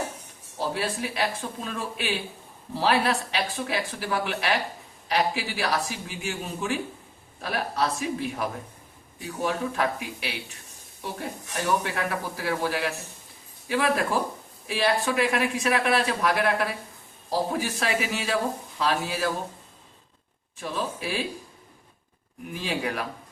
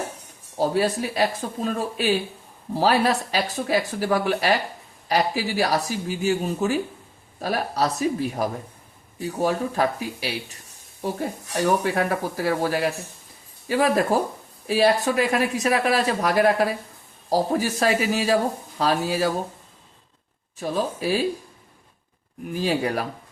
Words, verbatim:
Obviously একশো পনেরো এ minus একশোকে একশো দিয়ে ভাগ করলে এক, এককে যদি আশি বি দিয়ে গুণ করি তাহলে আশি বি হবে equal to thirty eight. Okay, I hope এখানটা প্রত্যেকের বোঝা গেছে। এবার দেখো এই একশোটা এখানে কিসের আকারে আছে? ভাগের আকারে। অপোজিট সাইডে নিয়ে যাব, হ্যাঁ নিয়ে যাব, চলো এই নিয়ে গেলাম।